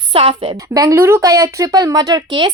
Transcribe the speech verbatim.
साफ है। बेंगलुरु का यह ट्रिपल मर्डर केस